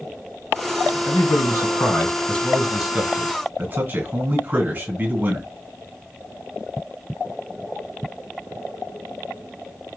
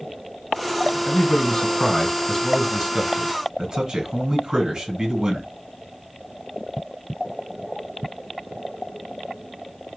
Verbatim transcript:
Everybody was surprised as well as disgusted that such a homely critter should be the winner.